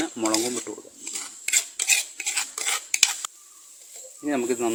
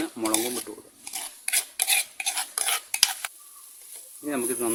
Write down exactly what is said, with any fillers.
മുളകും ഇട്ട് കൊടുക്കാം. ഇനി നമുക്കിത്